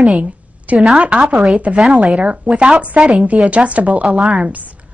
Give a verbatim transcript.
Warning: do not operate the ventilator without setting the adjustable alarms.